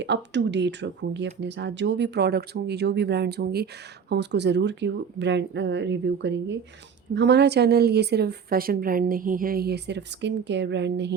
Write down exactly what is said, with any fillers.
Up to date रखूँगी अपने साथ। जो भी प्रोडक्ट्स होंगी, जो भी ब्रांड्स होंगी, हम उसको ज़रूर की ब्रांड रिव्यू करेंगे। हमारा चैनल ये सिर्फ फैशन ब्रांड नहीं है, ये सिर्फ स्किन केयर ब्रांड नहीं